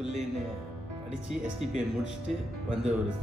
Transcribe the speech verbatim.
படித்து எஸ்டிபிஐ முடிச்சுட்டு வந்த ஒரு